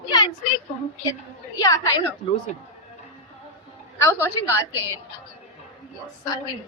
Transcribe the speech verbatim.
Yeah, it's like, it, yeah, kind of. Close it. I was watching God play. Yes, I think.